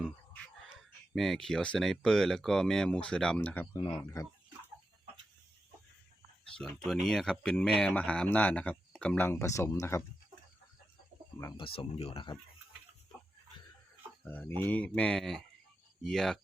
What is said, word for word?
แม่เขียวสไนเปอร์แล้วก็แม่มูเสือดำนะครับข้างนอกนะครับส่วนตัวนี้นะครับเป็นแม่มหาอำนาจนะครับกำลังผสมนะครับกำลังผสมอยู่นะครับอันนี้แม่เยีย